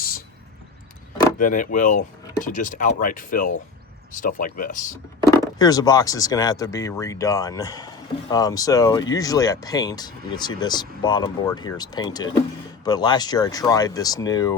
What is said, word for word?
than it will to just outright fill stuff like this. Here's a box that's gonna have to be redone. Um, so usually I paint. You can see this bottom board here is painted, but last year I tried this new